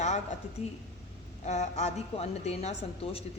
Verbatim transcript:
त्याग, अतिथि आदि को अन्न देना, संतोष तिथि